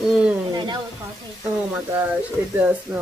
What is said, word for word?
Mm. And I know it causes. Oh my gosh, it does smell.